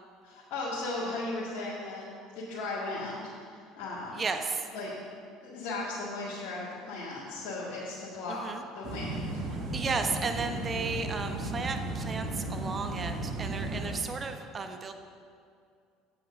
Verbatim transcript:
Oh, so how you were saying that the dry wind, um, Yes. like, zaps the moisture out of the plants, so it's to block Mhm. the wind. Yes, and then they, um, plant plants along it, and they're and they're sort of, um, built